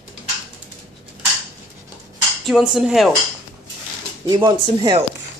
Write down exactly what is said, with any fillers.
Do you want some help? You want some help?